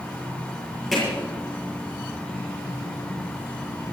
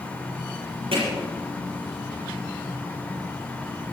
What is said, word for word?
(no speech)